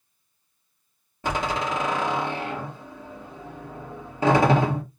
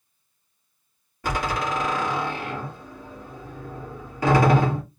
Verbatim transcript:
(no speech)